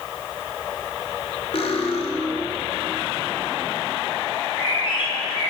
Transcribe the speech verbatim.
(no speech)